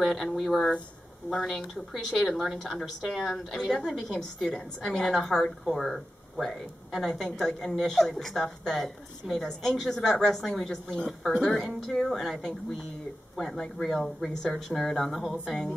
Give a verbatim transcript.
it, and we were learning to appreciate and learning to understand. I we mean, definitely became students. I mean, yeah. in a hardcore way. And I think like initially the stuff that made us anxious about wrestling, we just leaned further into, and I think we went like real research nerd on the whole thing.